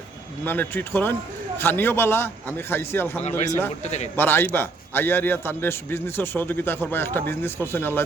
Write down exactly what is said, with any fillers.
মানে ট্রিট করেন খানিও বালা আমি খাইছি আলহামদুলিল্লাহ বার আইবা আইয়ার ইয়া তান্ডেশ বিজনেসের সহযোগিতা করবা একটা বিজনেস করছেন আল্লাহ